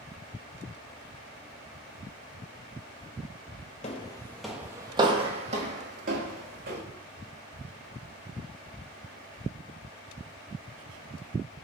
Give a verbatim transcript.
(no speech)